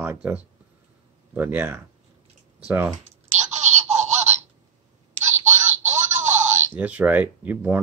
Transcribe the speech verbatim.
like this. But yeah, so. That's right. You're born.